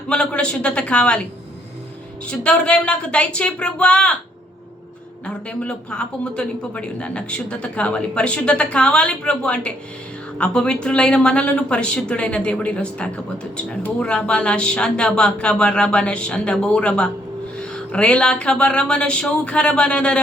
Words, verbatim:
ఆత్మలో కూడా శుద్ధత కావాలి. శుద్ధ హృదయం నాకు దయచేయి ప్రభువా. నా హృదయంలో పాపముతో నింపబడి ఉన్నాను, నాకు శుద్ధత కావాలి, పరిశుద్ధత కావాలి ప్రభు అంటే అపవిత్రులైన మనలను పరిశుద్ధుడైన దేవుడు ఈరోజు తాకబోతున్నాడు. ఓ రాబాలా షందబా కబా రబన షందబో రబా రేలా ఖబర్ రమన షౌ ఖరబన